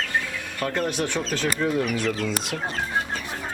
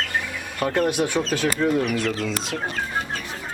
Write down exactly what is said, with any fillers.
Arkadaşlar çok teşekkür ediyorum izlediğiniz için.